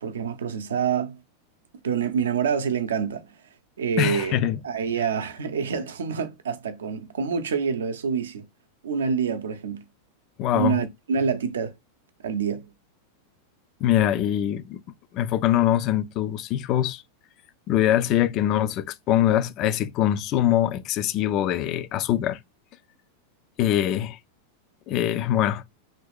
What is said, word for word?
porque es más procesada, pero ne- mi enamorada sí le encanta. Eh, a ella, ella toma hasta con, con mucho hielo, es su vicio. Una al día, por ejemplo. Wow. Una, una latita al día. Mira, y enfocándonos en tus hijos, lo ideal sería que no los expongas a ese consumo excesivo de azúcar. Eh, eh, bueno.